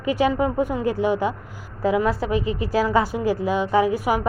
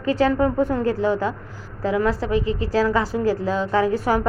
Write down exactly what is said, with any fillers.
Kitchen पण पुसून घेतलं होतं. तर मस्तपैकी किचन घासून घेतलं कारण की स्वयंपाक